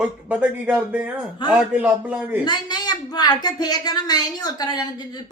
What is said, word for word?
ਪਤਾ ਕੀ ਕਰਦੇ ਆ ਆ ਕੇ ਲੱਭ ਲਾਂਗੇ ਨਹੀਂ ਨਹੀਂ ਬਾਹਰ ਕੇ ਫੇਰ ਜਾਣਾ ਮੈਂ ਨਹੀਂ ਉਤਰ ਜਾਣਾ